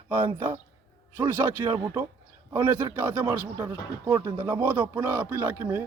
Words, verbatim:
ಅಂತ ಸುಳ್ಳು ಸಾಕ್ಷಿ ಹೇಳ್ಬಿಟ್ಟು ಅವನ ಹೆಸರು ಖಾತೆ ಮಾಡಿಸ್ಬಿಟ್ಟಾರೆ ಕೋರ್ಟಿಂದ. ನಮ್ಮೋದು ಪುನಃ ಅಪೀಲ್ ಹಾಕಿಮಿ